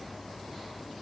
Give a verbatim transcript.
(no speech)